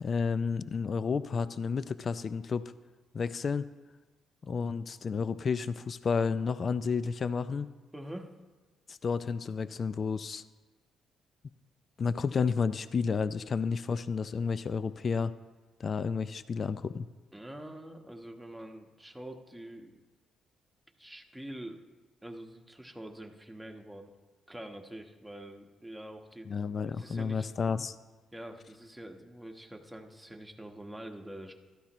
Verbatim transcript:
ähm, in Europa zu einem mittelklassigen Club wechseln und den europäischen Fußball noch ansehnlicher machen, Mhm. als dorthin zu wechseln, wo es, man guckt ja nicht mal die Spiele, also ich kann mir nicht vorstellen, dass irgendwelche Europäer da irgendwelche Spiele angucken. Ja, also wenn man schaut, die Spiel, also die Zuschauer sind viel mehr geworden. Klar, natürlich, weil ja auch die, Ja, weil das auch ist ja immer mehr nicht, Stars. ja, das ist ja, wollte ich gerade sagen, das ist ja nicht nur Ronaldo, der